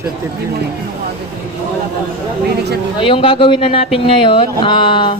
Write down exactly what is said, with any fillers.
Hindi mo na kinuha agad. Yung gagawin na natin ngayon, ah, uh,